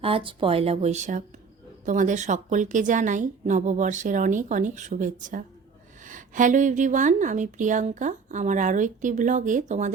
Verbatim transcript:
আজ পয়লা বৈশাখ। তোমাদের সকলকে জানাই নববর্ষের অনেক অনেক শুভেচ্ছা। হ্যালো এভরিওয়ান, আমি প্রিয়াঙ্কা। আমার আরও একটি ব্লগে তোমাদের